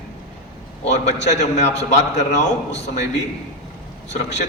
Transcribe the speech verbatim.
और बच्चा जब मैं आपसे बात कर रहा हूँ उस समय भी सुरक्षित